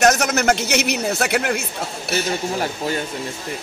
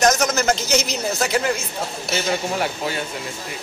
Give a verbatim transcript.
Solo me maquillé y vine, o sea que no he visto. Sí, pero ¿cómo la apoyas en este?